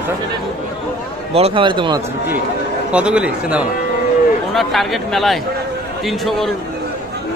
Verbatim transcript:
বড় খামারি তো মনে হচ্ছে। কতগুলি চিন্তা ভাবনা? ওনার টার্গেট মেলায় তিনশো গরুর